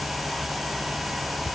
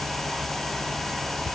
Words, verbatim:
(no speech)